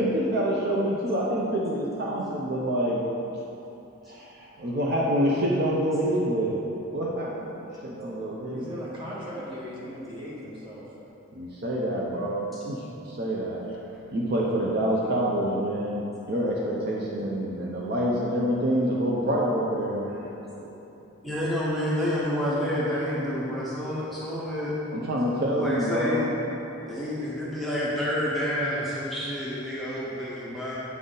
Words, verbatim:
It's gotta show me too. I think Fitness is Thompson, but like, what's gonna happen when shit don't go his way? What happened when shit don't go his way? He's in a contract year. He's gonna de-age himself. You say that, bro. You say that. You play for the Dallas Cowboys, man. Your expectation and the lights and everything's a little brighter over there, man. Yeah, they gonna be they gonna be watching everything do, but soon soon as I'm trying to tell like you, say they, they be like a third down or some shit.